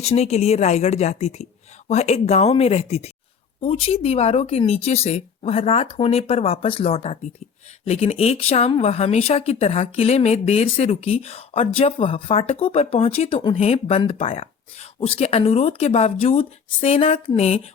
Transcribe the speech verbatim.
बेचने के लिए रायगढ़ जाती थी। वह एक गांव में रहती थी। ऊंची दीवारों के नीचे से वह रात होने पर वापस लौट आती थी, लेकिन एक शाम वह हमेशा की तरह किले में देर से रुकी और जब वह फाटकों पर पहुंची तो उन्हें बंद पाया। उसके अनुरोध के बावजूद सेना ने